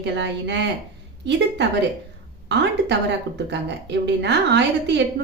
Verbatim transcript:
இது தவறு. ஆண்டு தவறா கொடுத்துருக்காங்க. எப்படின்னா ஆயிரத்தி எட்நூத்தி